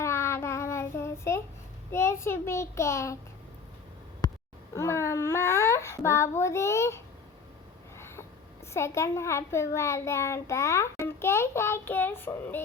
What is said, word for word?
Recipe cake. Mama, Babudi, second happy birthday anta. Cake cake